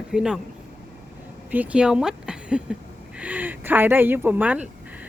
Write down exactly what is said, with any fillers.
พี่น้องพริกเหี่ยวหมดขายได้อยู่ประมาณ